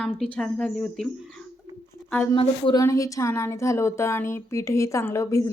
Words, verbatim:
आमटी छान झाली होती. आज माझं पुरणही छान आणि झालं होतं आणि पीठही चांगलं भिजलं.